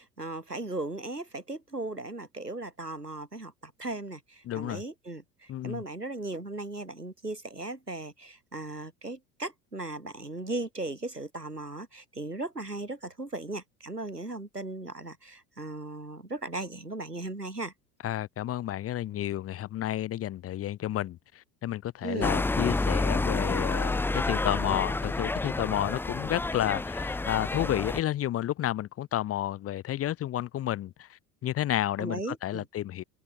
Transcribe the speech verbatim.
ờ, phải gượng ép, phải tiếp thu để mà, kiểu là, tò mò, phải học tập thêm nè. Đúng Đồng rồi. ý, ừm. Ừm, Cảm ơn ừm. bạn rất là nhiều. Hôm nay nghe bạn chia sẻ về, à, cái cách mà bạn duy trì cái sự tò mò á, thì rất là hay, rất là thú vị nha. Cảm ơn những thông tin, gọi là, ờ, rất là đa dạng của bạn ngày hôm nay ha. À, cảm ơn bạn rất là nhiều ngày hôm nay đã dành thời gian cho mình, để mình có thể là Ừm. chia sẻ về, à, cái sự tò mò. Thực sự cái sự tò mò nó cũng rất là, à, thú vị á, ý là ví dụ mà lúc nào mình cũng tò mò về thế giới xung quanh của mình như thế nào để Đồng mình có ý, thể là ừm. tìm hiểu